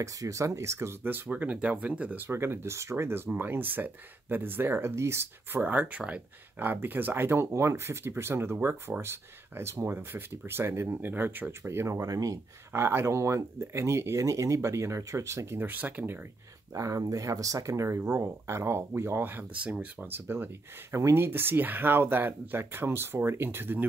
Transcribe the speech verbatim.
next few Sundays, because this we're going to delve into this. We're going to destroy this mindset that is there, at least for our tribe, uh, because I don't want fifty percent of the workforce. Uh, it's more than fifty percent in, in our church, but you know what I mean. I, I don't want any, any anybody in our church thinking they're secondary. Um, they have a secondary role at all. We all have the same responsibility, and we need to see how that that comes forward into the new